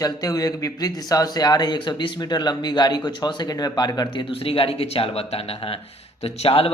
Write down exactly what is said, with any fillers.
चलते हुए एक विपरीत दिशा से आ रही एक सौ बीस मीटर लंबी गाड़ी को छः सेकंड में पार करती है। दूसरी गाड़ी की चाल बताना है। तो चाल